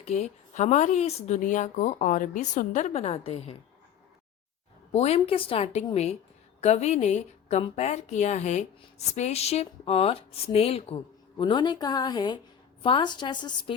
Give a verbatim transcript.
के हमारी इस दुनिया को और भी सुंदर बनाते हैं। पोएम के स्टार्टिंग में कवि ने कंपेयर किया है स्पेसशिप और स्नेल को। उन्होंने कहा है फास्ट एज अ